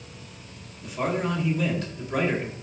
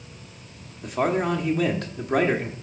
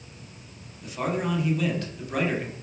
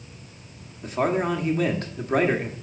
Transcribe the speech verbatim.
The farther on he went, the brighter